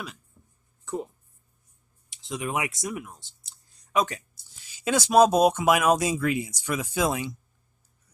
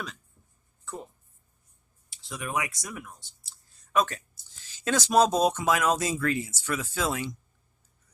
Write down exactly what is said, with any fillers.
cinnamon. Cool. So they're like cinnamon rolls. Okay. In a small bowl, combine all the ingredients. For the filling,